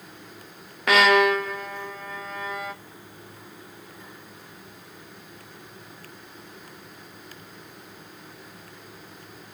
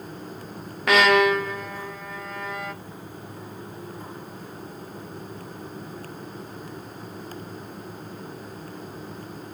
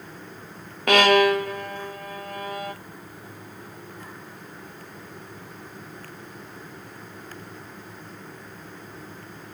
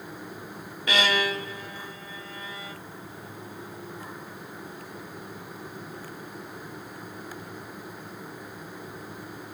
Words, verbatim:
(no speech)